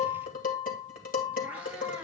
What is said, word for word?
(no speech)